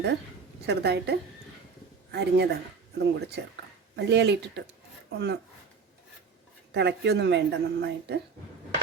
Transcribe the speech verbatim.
ഇത് ചെറുതായിട്ട് അരിഞ്ഞതാണ്, അതും കൂടെ ചേർക്കാം. മല്ലിയില ഇട്ടിട്ട് ഒന്ന് തിളയ്ക്കൊന്നും വേണ്ട, നന്നായിട്ട്